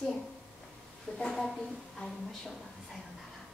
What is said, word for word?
次回再び会いましょう。さようなら。